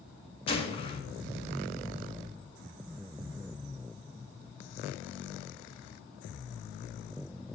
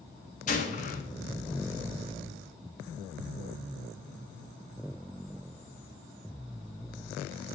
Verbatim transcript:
(no speech)